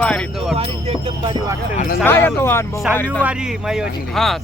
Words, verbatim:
एकदम भारी वाटतं.